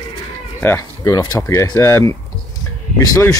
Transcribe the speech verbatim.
Yeah, going off topic here. Um, my solution